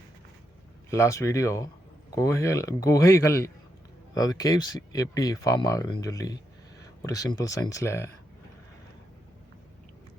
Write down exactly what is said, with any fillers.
last video குகைகள் குகைகள் அதாவது கேவ்ஸ் எப்படி ஃபார்ம் ஆகுதுன்னு சொல்லி ஒரு சிம்பிள் சயின்ஸில்